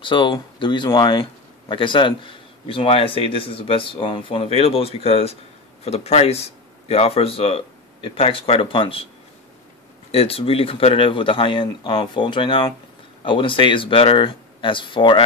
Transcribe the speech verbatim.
So the reason why, like I said, the reason why I say this is the best um, phone available is because for the price, it offers a, it packs quite a punch. It's really competitive with the high-end um, phones right now. I wouldn't say it's better as far